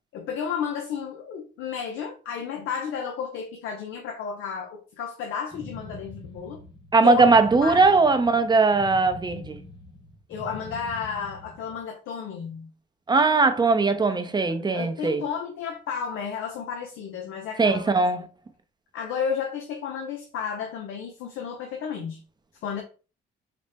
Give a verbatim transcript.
Eu peguei uma manga assim, média, aí metade dela eu cortei picadinha pra colocar, ficar os pedaços de manga dentro do bolo. A manga madura ou a manga verde? Eu, a manga, aquela manga Tommy. Ah, a Tommy, a Tommy, sei, tem, Tem sei. Tommy e tem a Palmer, elas são parecidas, mas é aquela Sim, manga assim. são. Agora eu já testei com a manga espada também e funcionou perfeitamente. Ficou uma